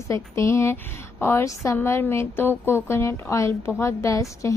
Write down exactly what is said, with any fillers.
सकते हैं। और समर में तो कोकोनट ऑयल बहुत बेस्ट है।